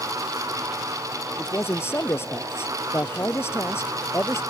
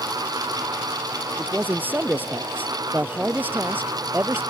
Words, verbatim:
It was in some respects the hardest task ever